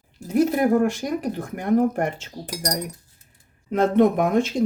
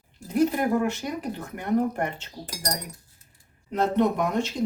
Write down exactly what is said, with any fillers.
дві-три горошинки духмяного перчику кидаю. На дно баночки